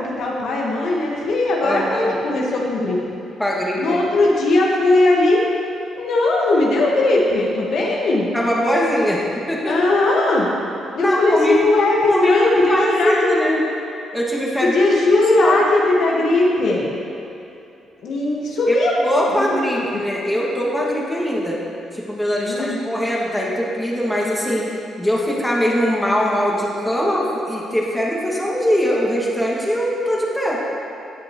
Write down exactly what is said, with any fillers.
Tá o pai, a mãe, né? E agora ah. começou com gripe. Com a gripe. No outro dia fui ali. Não, não me deu gripe. Tô bem. Tava boazinha. Ah, não, comigo é. Comeu e não faz nada, né? Eu tive febre. Podia jurar que da gripe. E sumiu. Eu tô com a gripe, né? Eu tô com a gripe ainda. Tipo, meu nariz tá escorrendo, tá entupido, mas assim, de eu ficar mesmo mal, mal de cama e ter febre foi só um dia. O restante eu tô de pé.